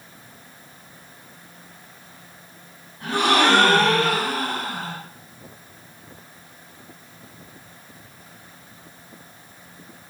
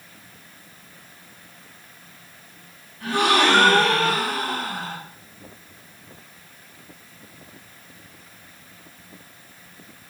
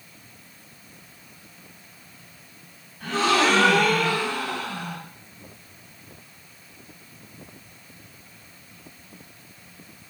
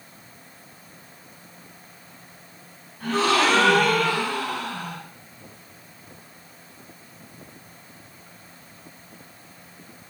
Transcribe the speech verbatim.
(no speech)